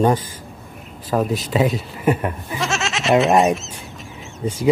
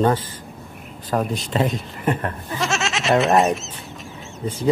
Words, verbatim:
Nas Saudi style. Alright, let's go.